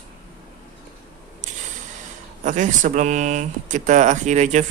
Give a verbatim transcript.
Oke, sebelum kita akhiri aja